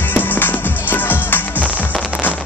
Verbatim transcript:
(no speech)